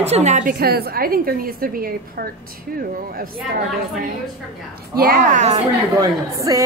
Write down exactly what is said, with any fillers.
mention that because I think there needs to be a part two of yeah, Stargazing. twenty years from now. Yeah. Oh, that's where you're going.